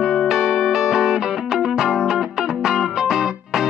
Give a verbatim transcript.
(no speech)